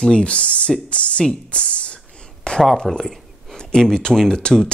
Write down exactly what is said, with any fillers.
sleeve sit, seats properly in between the two